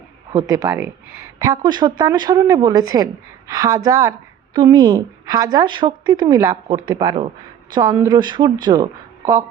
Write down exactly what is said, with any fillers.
হতে পারে। ঠাকুর সত্যানুসরণে বলেছেন, হাজার তুমি হাজার শক্তি তুমি লাভ করতে পারো, চন্দ্র সূর্য